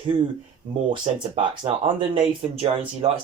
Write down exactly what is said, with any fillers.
two more centre-backs. Now, under Nathan Jones, he likes